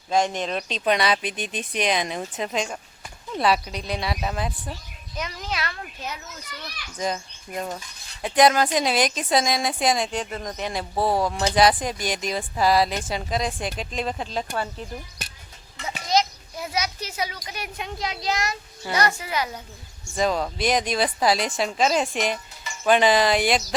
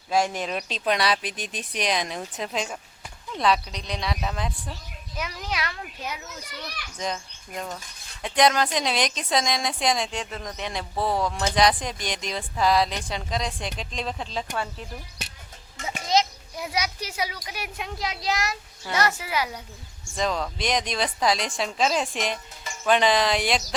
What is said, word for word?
ગાયને રોટી પણ આપી દીધી છે અને ઉછો ભાઈ લાકડી લઈને આટા મારશું એમની આમ ફેરવું છું જો જવો અત્યારમાં છે ને વેકેશન એને છે ને તેદુનું તેને બહુ મજા છે બે દિવસ થા લેસન કરે છે કેટલી વખત લખવાનું કીધું એક હજાર થી શરૂ કરીને સંખ્યા જ્ઞાન દસ હજાર લખી જવો બે દિવસ થા લેસન કરે છે પણ એક